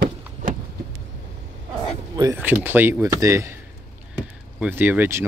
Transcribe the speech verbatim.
complete with the with the original